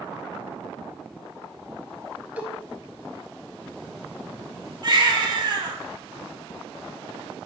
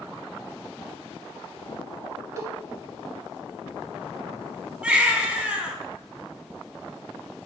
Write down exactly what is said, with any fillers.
(no speech)